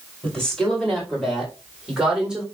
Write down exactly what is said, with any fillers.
With the skill of an acrobat, he got into